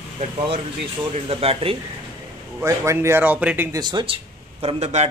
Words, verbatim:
that power will be stored in the battery when we are operating this switch from the battery.